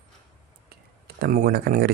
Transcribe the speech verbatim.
Kita menggunakan garis